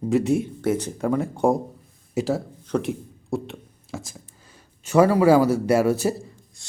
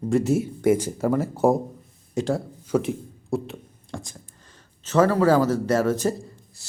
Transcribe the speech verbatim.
বৃদ্ধি পেয়েছে, তার মানে ক এটা সঠিক উত্তর। আচ্ছা, ছয় নম্বরে আমাদের দেয়া রয়েছে